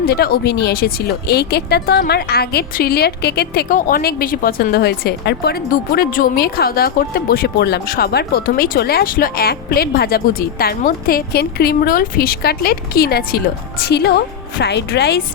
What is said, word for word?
যেটা অভি নিয়ে এসেছিল। এই কেকটা তো আমার আগের থ্রি লেয়ার কেকের থেকেও অনেক বেশি পছন্দ হয়েছে। তারপরে দুপুরে জমিয়ে খাওয়া দাওয়া করতে বসে পড়লাম। সবার প্রথমেই চলে আসলো এক প্লেট ভাজাভুজি, তার মধ্যে ক্রিম রোল, ফিশ কাটলেট কিনা ছিল ছিল ফ্রাইড রাইস,